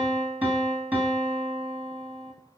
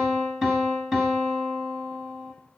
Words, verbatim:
(no speech)